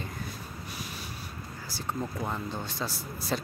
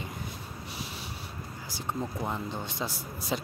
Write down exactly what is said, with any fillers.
así como cuando estás cerca